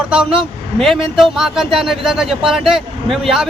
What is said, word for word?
ఉన్నాం మేమెంతో మాకంతే అనే విధంగా చెప్పాలంటే మేము యాభై